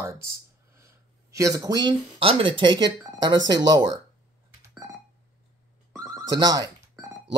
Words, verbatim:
cards. She has a queen. I'm going to take it. I'm going to say lower. It's a nine.